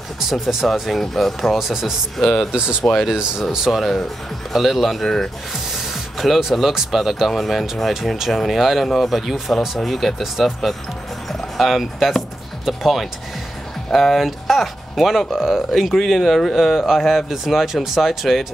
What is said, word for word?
synthesizing uh, processes. Uh, this is why it is uh, sort of a little under closer looks by the government right here in Germany. I don't know about you fellas how you get this stuff, but um, that's the point. And ah, one of uh, ingredient uh, I have this nitrium citrate.